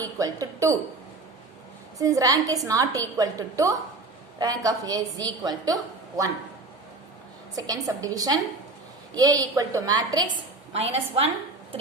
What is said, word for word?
equal to two. Since rank is not equal to two, rank of A is equal to one. Second subdivision, A equal to matrix minus one,